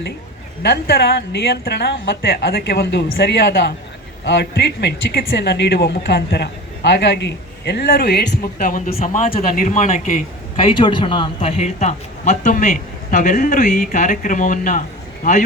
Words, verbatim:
ನಂತರ ನಿಯಂತ್ರಣ ಮತ್ತು ಅದಕ್ಕೆ ಒಂದು ಸರಿಯಾದ ಟ್ರೀಟ್ಮೆಂಟ್ ಚಿಕಿತ್ಸೆಯನ್ನು ನೀಡುವ ಮುಖಾಂತರ. ಹಾಗಾಗಿ ಎಲ್ಲರೂ ಏಡ್ಸ್ ಮುಕ್ತ ಒಂದು ಸಮಾಜದ ನಿರ್ಮಾಣಕ್ಕೆ ಕೈ ಜೋಡಿಸೋಣ ಅಂತ ಹೇಳ್ತಾ ಮತ್ತೊಮ್ಮೆ ತಾವೆಲ್ಲರೂ ಈ ಕಾರ್ಯಕ್ರಮವನ್ನು ಆಯೋ